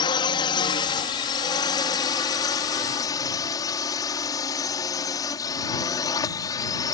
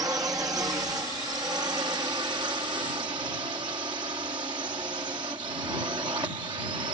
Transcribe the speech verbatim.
(no speech)